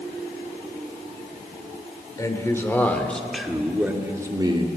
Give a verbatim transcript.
And his eyes, too, and his mien.